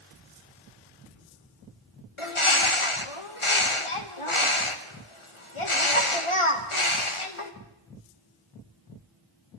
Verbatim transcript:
(no speech)